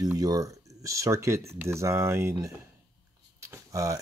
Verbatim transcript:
do your circuit design uh,